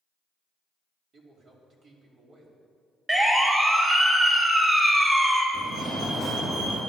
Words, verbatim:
It will help to keep him away.